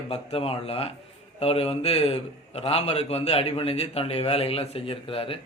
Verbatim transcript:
பக்தமாக உள்ளவன். அவர் வந்து ராமருக்கு வந்து அடிபணிஞ்சு தன்னுடைய வேலைகள்லாம் செஞ்சுருக்கிறாரு.